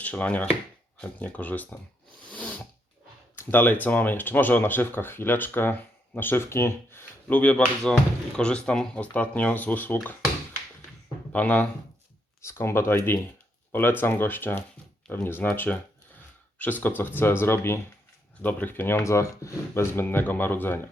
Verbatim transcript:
strzelania chętnie korzystam. Dalej, co mamy jeszcze? Może o naszywkach chwileczkę. Naszywki lubię bardzo i korzystam ostatnio z usług pana z Combat I D. Polecam gościa, pewnie znacie. Wszystko co chce zrobi w dobrych pieniądzach, bez zbędnego marudzenia.